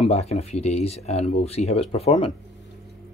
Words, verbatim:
Come back in a few days and we'll see how it's performing.